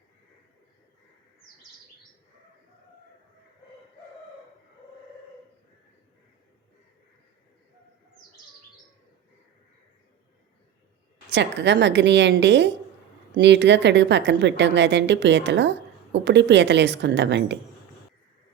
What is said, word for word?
చక్కగా మగ్గినాయండి. నీట్గా కడిగి పక్కన పెట్టాం కదండి పీతలు. ఇప్పుడు ఈ పీతలు వేసుకుందామండి.